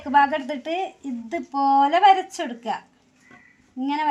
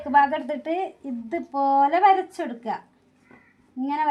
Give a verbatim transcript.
ഭാഗം എടുത്തിട്ട് ഇതുപോലെ വരച്ചെടുക്കുക. ഇങ്ങനെ